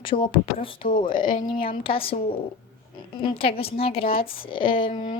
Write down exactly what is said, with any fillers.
Czuło po prostu, nie miałam czasu tego nagrać.